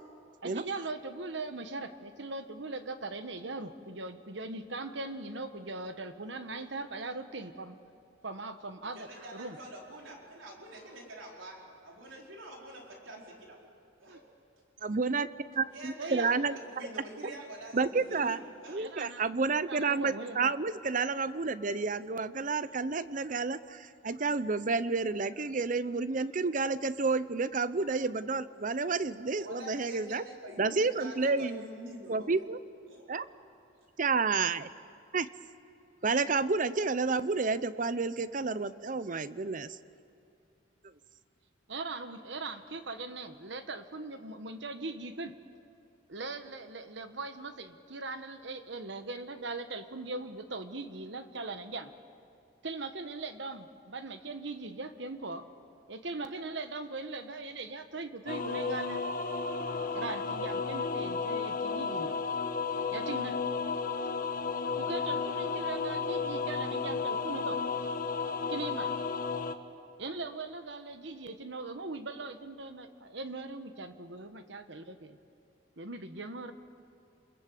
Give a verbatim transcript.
you know achi jalo to gule masharak achi lo to gule gatare ne yaru kujo kujo ni kanken you know kujo telefona ngaita ka yaru ting from from out from other room abona kena bakita abona kena muskila la abuna dari agwa kalar kalat la gala acha be belwer la ke gele murnyan ken gala cha to kule ka buda ye badol wale what is this what the heck is that does he even play for people eh chai wale ka buda che gala da buda ya ta kwalwel ke kalar what oh my goodness era era ke ko jenne letter fun mun cho jiji pen le le le voice message kiranel e e legen ta gala telefon dia wu to jiji la chala na jam kelma ken le dom ban ma chen jiji ja tem ko e kelma ken le dom ko le ba ye de ja toy ko toy le gala ran ti jam ken ti ti jiji ya tin na ko ta ko ti la ga jiji chala na jam telefon to kini ma en le wala gala jiji ti no ga wi ba lo tin na en no ru chan ko ma cha ka le ke ye mi ti jengor